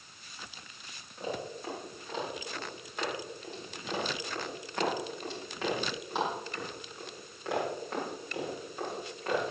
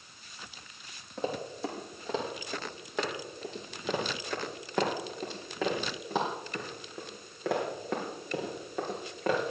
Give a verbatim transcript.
(no speech)